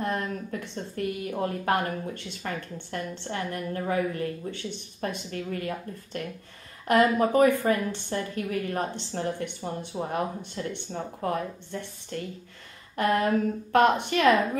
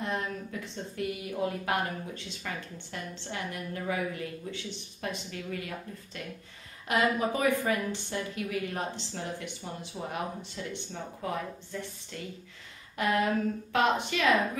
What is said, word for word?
um, because of the olibanum, which is frankincense, and then neroli, which is supposed to be really uplifting. Um, my boyfriend said he really liked the smell of this one as well, and said it smelled quite zesty. Um, but yeah,